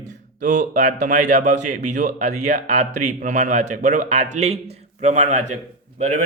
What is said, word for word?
તો આ તમારે જવાબ આવશે બીજો આ રહ્યા આ ત્રી પ્રમાણવાચક, બરાબર, આટલી પ્રમાણવાચક, બરાબર.